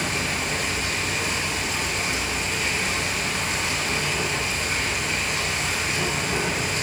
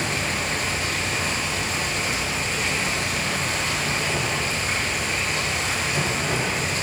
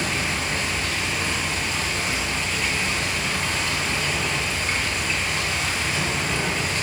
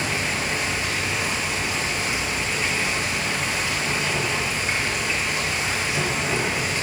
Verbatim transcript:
(no speech)